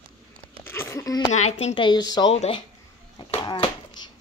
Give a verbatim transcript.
I think they just sold it. Like, alright.